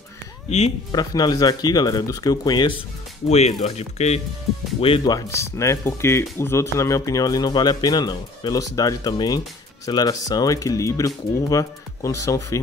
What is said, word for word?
E para finalizar aqui, galera, dos que eu conheço, o Edward, porque o Edwards, né? Porque os outros, na minha opinião, ali não vale a pena não. Velocidade também, aceleração, equilíbrio, curva, condução firme.